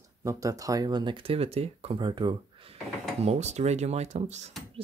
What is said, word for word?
not that high of an activity compared to most radium items.